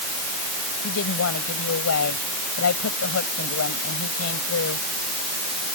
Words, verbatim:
He didn't want to give you away, but I put the hooks into him, and he came through.